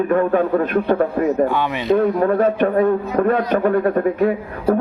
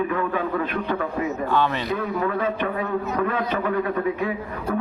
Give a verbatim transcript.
দান করে সুস্থতা ফিরিয়ে দেন। এই মোনাজাত এই ফরিয়াদ সকলের কাছে রেখে